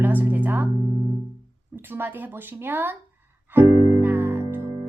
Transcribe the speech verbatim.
올라가시면 되죠. 두 마디 해보시면 하나, 둘.